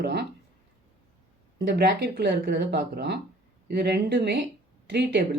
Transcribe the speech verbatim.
இந்த ப்ராக்கெட்குள்ளே இருக்கிறத பார்க்குறோம். இது ரெண்டுமே த்ரீ டேபிள்